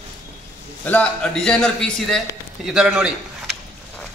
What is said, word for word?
ಎಲ್ಲ designer piece ಇದೆ ಈ ಥರ ನೋಡಿ.